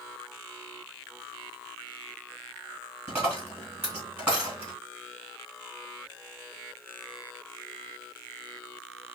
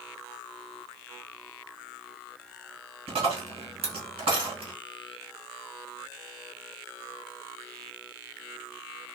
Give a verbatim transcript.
(no speech)